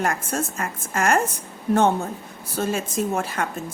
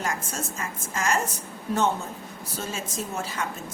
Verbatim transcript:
axis acts as normal. So let's see what happens.